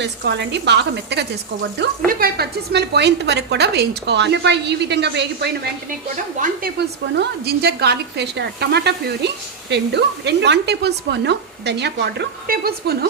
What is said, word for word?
వేసుకోవాలండి, బాగా మెత్తగా చేసుకోవద్దు. ఉల్లిపాయ పచ్చి స్మెల్ పోయేంత వరకు కూడా వేయించుకోవాలి. ఉల్లిపాయ ఈ విధంగా వేగిపోయిన వెంటనే కూడా one table spoon ginger garlic paste, టమాటా ప్యూరీ రెండు రెండు వన్ టేబుల్ స్పూన్ ధనియా పౌడర్, టేబుల్ స్పూన్